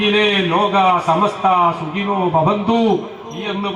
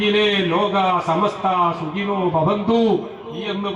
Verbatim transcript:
ലോക സമസ്ത സുഖിനോ ഭവന്തു എന്ന്